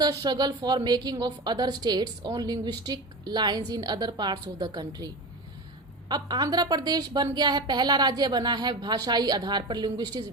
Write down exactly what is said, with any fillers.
the struggle for making of other states on linguistic lines in other parts of the country. अब आंध्र प्रदेश बन गया है, पहला राज्य बना है भाषाई आधार पर, लिंग्विस्टिक